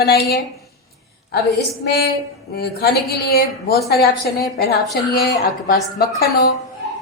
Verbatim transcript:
बनाई है। अब इसमें खाने के लिए बहुत सारे ऑप्शन है। पहला ऑप्शन ये है आपके पास मक्खन हो,